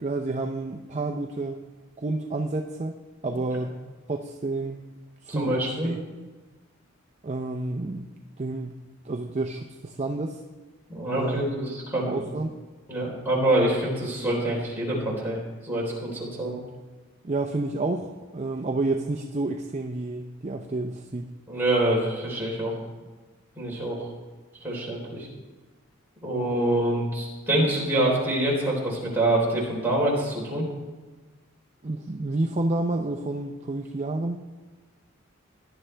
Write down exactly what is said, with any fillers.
Ja, sie haben ein paar gute Grundansätze, aber trotzdem... Zum Beispiel? Ähm, den, also der Schutz des Landes. Okay, das ist gerade Ausland. Ja, aber ich finde, das sollte eigentlich jede Partei, so als kurzer Zauber. Ja, finde ich auch, ähm, aber jetzt nicht so extrem, wie die AfD das sieht. Ja, verstehe ich auch. Finde ich auch verständlich. Und denkst du, die AfD jetzt hat was mit der AfD von damals zu tun? Wie von damals, also von vor wie vielen Jahren?